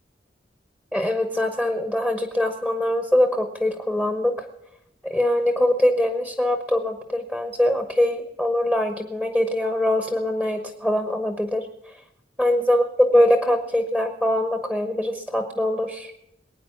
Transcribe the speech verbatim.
E, Evet, zaten daha önceki lansmanlarımızda da kokteyl kullandık. Yani kokteyl yerine şarap da olabilir. Bence okey olurlar gibime geliyor. Rose lemonade falan olabilir. Aynı zamanda böyle cupcake'ler falan da koyabiliriz. Tatlı olur.